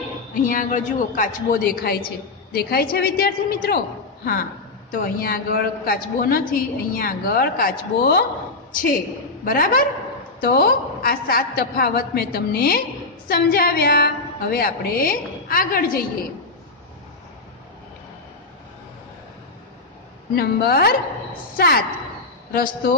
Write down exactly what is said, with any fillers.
અહીંયા આગળ જુઓ કાચબો દેખાય છે, દેખાય છે વિદ્યાર્થી મિત્રો? હા, તો અહીંયા આગળ કાચબો નથી, અહીંયા આગળ કાચબો છે, બરાબર? તો આ સાત તફાવત મેં તમને સમજાવ્યા. હવે આપણે આગળ જઈએ. નંબર સાત, રસ્તો